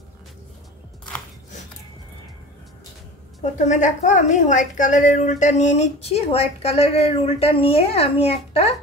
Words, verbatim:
প্রথমে দেখো আমি হোয়াইট কালারের উলটা নিয়ে নিচ্ছি। হোয়াইট কালারের উলটা নিয়ে আমি একটা